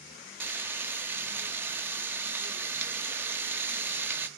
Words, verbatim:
(no speech)